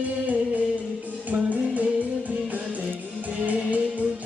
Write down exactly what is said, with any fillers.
मरने भी न देंगे।